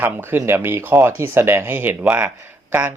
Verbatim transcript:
ทำขึ้นเนี่ยมีข้อที่แสดงให้เห็นว่าการ